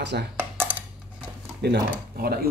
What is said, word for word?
ra nên là họ đã yêu